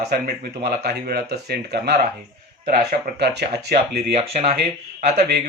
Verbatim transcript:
Assignment मी तुम्हाला काही वेळातच सेंड करणार आहे। तर अशा प्रकारची आजची आपली रिॲक्शन आहे। आता वेग